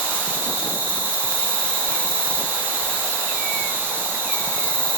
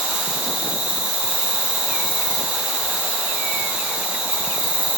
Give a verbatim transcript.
(no speech)